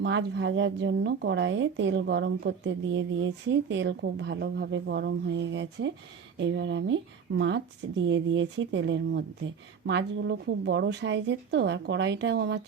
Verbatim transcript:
মাছ ভাজার জন্য কড়াইয়ে তেল গরম করতে দিয়ে দিয়েছি। তেল খুব ভালোভাবে গরম হয়ে গেছে। এবার আমি মাছ দিয়ে দিয়েছি তেলের মধ্যে। মাছগুলো খুব বড় সাইজের তো, আর কড়াইটাও আমার